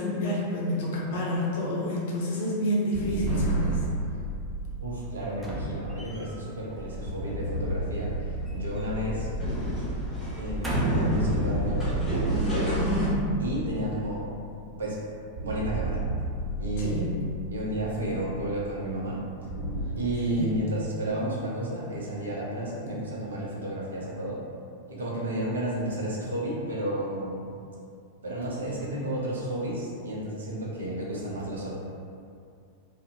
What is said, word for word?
Pues me toca parar todo, entonces es bien difícil, ¿sabes? Uf, claro, me imagino. A mí me parece súper interesante su hobby de fotografía. Yo una vez eh, tenía un celular y tenía como, pues, bonita cámara. Y, Sí, y un día fui a un pueblo con mi mamá y mientras esperábamos una cosa, eh, salí a la plaza y me puse a tomarle fotografías a todo. Y como que me dieron ganas de empezar ese hobby, pero, pero no sé, es que tengo otros hobbies y entonces siento que me gustan más los otros.